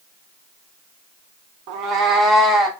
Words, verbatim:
(no speech)